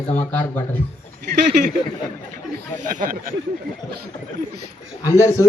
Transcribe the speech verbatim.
corporator అందరు